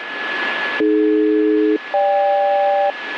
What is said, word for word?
(no speech)